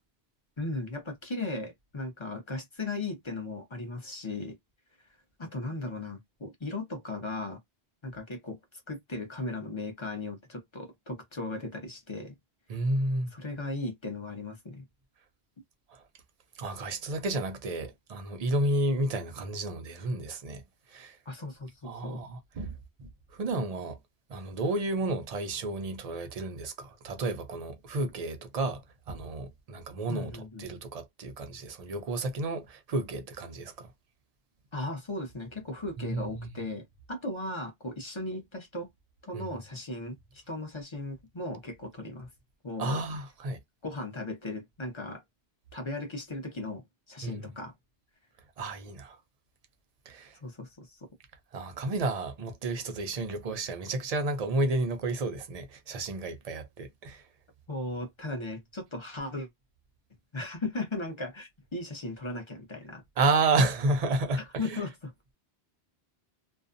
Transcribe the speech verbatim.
うん、やっぱ綺麗、なんか画質がいいってのもありますし、あとなんだろうな、こう色とかが、なんか結構作ってるカメラのメーカーによってちょっと特徴が出たりして、うーん。それがいいってのがありますね。あ、画質だけじゃなくて、あの、色味みたいな感じのも出るんですね。あ、そうそうそうそう。ああ。普段は、あの、どういうものを対象に捉えてるんですか？例えばこの風景とか、あの、なんかうんうん物を撮ってうん。るとかっていう感じで、その旅行先の風景って感じですか？ああ、そうですね。結構風うー景が多くん。て、あとは、こう、一緒に行った人とのうん。写真、人の写真も結構撮ります。こう、ああ、はい。ご飯食べてる、なんか、食べ歩きしてる時の写うん。真とか、ああ、いいな。そうそうそうそう。ああ、カメラ持ってる人と一緒に旅行したらめちゃくちゃなんか思い出に残りそうですね。写真がいっぱいあって。こう、ただね、ちょっとハードル、なんか、いい写真撮らなきゃみたいな。ああ。そうそう